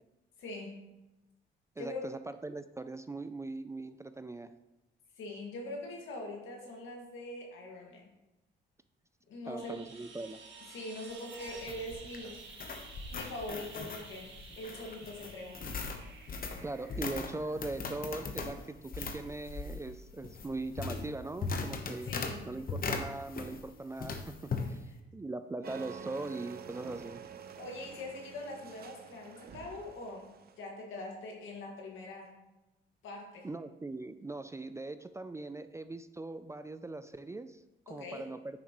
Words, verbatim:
Sí. Yo Exacto, creo, esa parte de la historia es muy, muy, muy entretenida. sí, yo creo que mis favoritas son las de Iron Man. No Ah, también sé, son muy buenas. sí, no sé por qué él es mi, mi favorito porque él solito se creó. Claro, y de hecho, de hecho, esa actitud que él tiene es, es muy llamativa, ¿no? Como que no le Sí. importa nada, no le importa nada, y la plata lo es todo y cosas así. Oye, ¿y si has seguido las nuevas que han sacado o ya te quedaste en la primera No, parte? sí, no, sí. De hecho, también he, he visto varias de las series, Ok. como para no perder